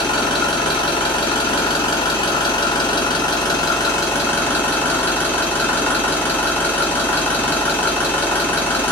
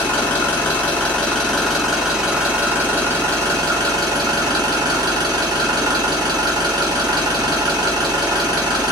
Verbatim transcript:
(no speech)